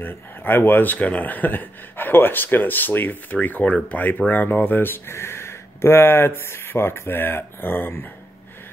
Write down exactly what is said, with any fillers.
I was gonna, I was gonna sleeve three-quarter pipe around all this, but fuck that. Um,